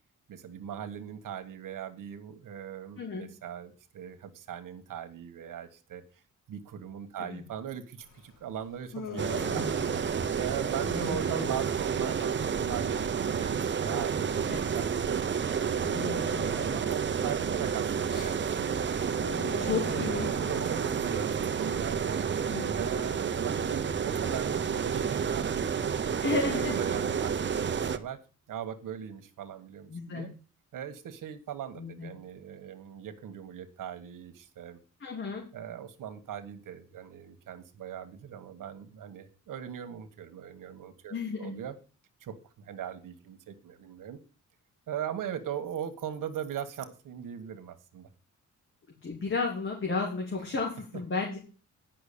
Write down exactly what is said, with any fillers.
Mesela bir mahallenin tarihi veya bir, u Hı emm, hı. mesela, işte, hapishanenin tarihi veya, işte, bir kurumun Hı tarihi hı. falan öyle küçük küçük alanlara çok Hımm. ilgiliyim. Eee, ben de oradan bazı konulardan çok takip ediyorum. Mesela geçenlerde, eee, Tayfun'la karşılaştım. Hı hı. Hı hı. Çok çok seviyorum onu. Yani, eee, baktım o kadar bilinen olmasa da yani arkadaşım sever. "A, bak böyleymiş falan biliyor musun?" Güzel. diye. Eee, işte, şey falan da dedi, hani, emm, yakın Cumhuriyet tarihi, işte, Hı hı. eee, Osmanlı tarihi de, hani, kendisi bayağı bilir ama ben, hani, öğreniyorum, unutuyorum, öğreniyorum, unutuyorum gibi oluyor. Çok herhâlde ilgimi çekmiyor, bilmiyorum. Eee, ama evet, o o konuda da biraz şanslıyım diyebilirim aslında. Ci biraz mı? Biraz mı? Çok şanslısın bence.